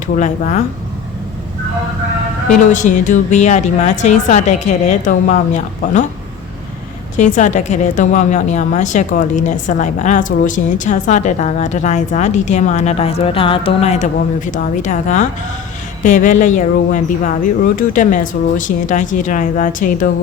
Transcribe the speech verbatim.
ထိုးလိုက်ပါပြီးလို့ရှိရင်ဒူဘေးကဒီမှာချင်းစတက်ခဲ့တဲ့သုံးပေါက်မြောက်ပေါ့နော်ချင်းစတက်ခဲ့တဲ့သုံးပေါက်မြောက်နေရာမှာရှက်ကော်လေးနဲ့ဆက်လိုက်ပါအဲ့ဒါဆိုလို့ရှိရင်ခြာစတက်တာကတတိုင်းစားဒီထဲမှာနှစ်တိုင်းဆိုတော့ဒါကသုံးတိုင်းသဘောမျိုးဖြစ်သွားပြီဒါကဘယ်ပဲလက်ရ row one ပြီးပါပြီ row two တက်မယ်ဆိုလို့ရှိရင်တိုင်းချီတိုင်းစားချိန်သုံး